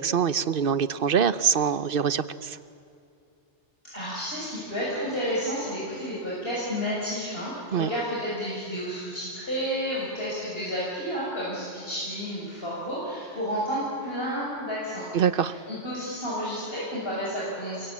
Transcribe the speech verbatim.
accents et sons d'une langue étrangère sans vivre sur place. Alors, tu sais, ce qui peut être intéressant, c'est d'écouter des podcasts natifs, hein. Ouais. Regarde peut-être des vidéos sous-titrées ou teste des applis, hein, comme Speechly ou Forvo pour entendre plein d'accents. D'accord. On peut aussi s'enregistrer, comparer sa prononciation